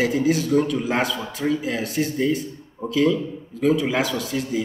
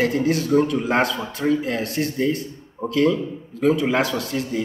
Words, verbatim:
thirteen. This is going to last for three uh, six days. Okay, it's going to last for six days.